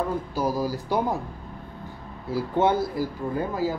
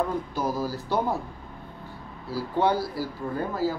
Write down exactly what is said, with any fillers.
todo el estómago, el cual el problema ya